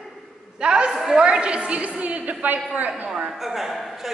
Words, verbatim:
That was gorgeous. You just needed to fight for it more. Okay.